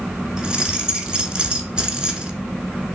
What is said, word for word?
(no speech)